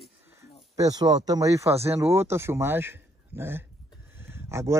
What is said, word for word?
Pessoal, estamos aí fazendo outra filmagem, né? Agora